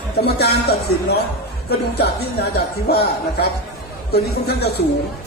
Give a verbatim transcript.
กรรมการตัดสินเนาะก็ดูจากที่นะจากที่ว่านะครับตัวนี้ค่อนข้างจะสูง